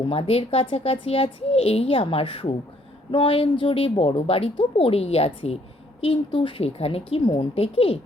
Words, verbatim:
তোমাদের কাছাকাছি আছি এই আমার সুখ। নয়ন জোরে বড় বাড়ি তো পড়েই আছে, কিন্তু সেখানে কি মন টেকে?